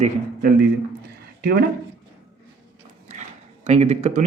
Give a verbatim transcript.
देखें जल्दी से, ठीक है ना, कहीं की दिक्कत तो नहीं।